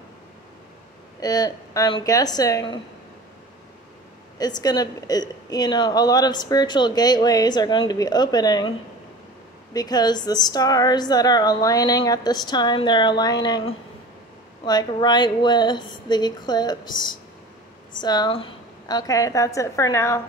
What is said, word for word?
It, I'm guessing it's gonna, it, you know, a lot of spiritual gateways are going to be opening because the stars that are aligning at this time, they're aligning like right with the eclipse. So, okay, that's it for now.